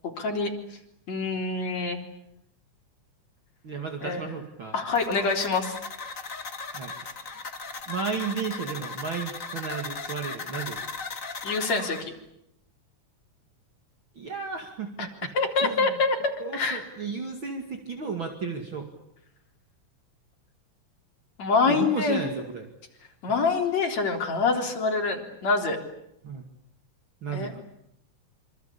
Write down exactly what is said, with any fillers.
他に、うーん、じゃあまた出しましょうか。あ、はい、お願いします。はい。満員電車でも毎日必ず座れる。なぜ？優先席。いやー優先席も埋まってるでしょ。満員電車満員電車でも必ず座れる。なぜ？うん、なぜ？